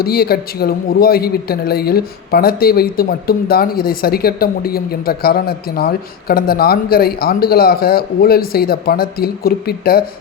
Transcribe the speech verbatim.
புதிய கட்சிகளும் உருவாகிவிட்ட நிலையில் பணத்தை வைத்து மட்டும்தான் இதை சரிகட்ட முடியும் என்ற காரணத்தினால் கடந்த நான்கரை ஆண்டுகளாக ஊழல் செய்த பணத்தில் குறிப்பிட்ட